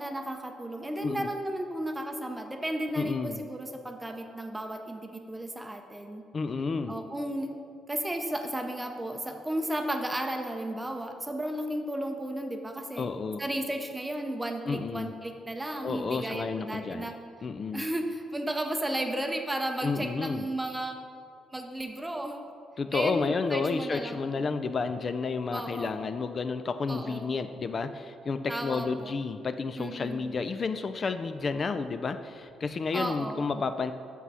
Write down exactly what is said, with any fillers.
Na nakakatulong and then Mm. meron naman pong nakakasama depende na rin po Mm. siguro sa paggamit ng bawat indibidwal sa atin. Mm. O kung kasi sa sabi nga po sa kung sa pag-aaral halimbawa sobrang laking tulong po nun 'di ba kasi sa Oo. research ngayon one click, one Mm. click na lang hindi Oo, gaya sang-ayon po ako dati diyan. na Mm. punta ka pa sa library para mag-check ng Mm. mga mag-libro. Totoo Ngayon ngayon 'no, search mo na i-search lang mo na lang 'di ba andiyan na yung mga Oo. kailangan mo ganon Oo. ka-convenient 'di ba? Yung Tama po. technology pati yung social Mm. media, even social media now 'di ba? Kasi ngayon kung Oo. mapapan